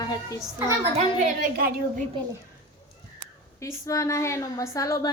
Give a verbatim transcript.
હે પીસવાનો ગાડી ઊભી પેલે પીસવાના હે એનો મસાલો